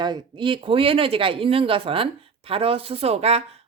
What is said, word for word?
이 고유에너지가 있는 것은 바로 수소가